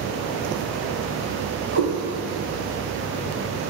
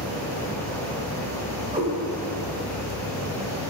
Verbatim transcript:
Cool.